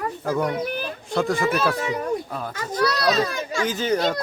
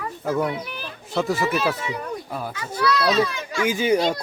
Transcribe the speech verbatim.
এবং সাথে সাথে কাজ করি। আচ্ছা, তাহলে এই যে